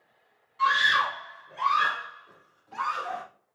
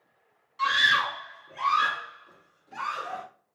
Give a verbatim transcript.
(no speech)